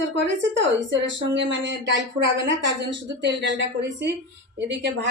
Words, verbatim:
করেছি তো ঈশ্বরের সঙ্গে মানে ডাল ফুরাবে না, তার জন্য শুধু তেল ডালটা করেছি। এদিকে